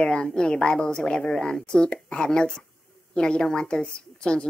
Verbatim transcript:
Your, um, you know, your Bibles or whatever, um, keep, have notes. You know, you don't want those changing